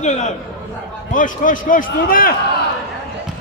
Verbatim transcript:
Koş koş koş durma.